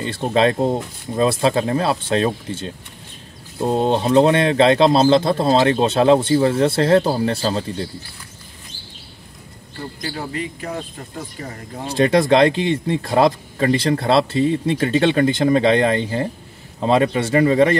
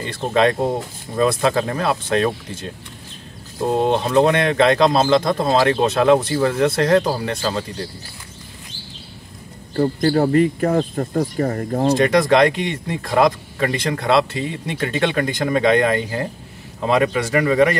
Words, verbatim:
इसको गाय को व्यवस्था करने में आप सहयोग कीजिए। तो हम लोगों ने गाय का मामला था तो हमारी गौशाला उसी वजह से है, तो हमने सहमति दे दी। तो फिर अभी क्या स्टेटस क्या है गाँव? स्टेटस गाय की इतनी ख़राब कंडीशन ख़राब थी, इतनी क्रिटिकल कंडीशन में गाय आई हैं, हमारे प्रेसिडेंट वगैरह